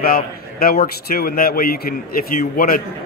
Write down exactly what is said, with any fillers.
valve that works too, and that way you can, if you want to